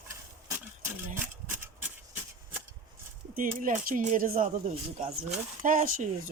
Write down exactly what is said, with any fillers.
Belə. Deyirlər ki, yeri zadı da özü qazır. Hər şey özü.